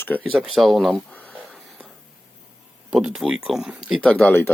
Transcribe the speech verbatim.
i zapisało nam pod dwójką i tak dalej.